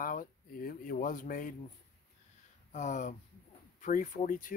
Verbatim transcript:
It, it was made uh, pre forty-two.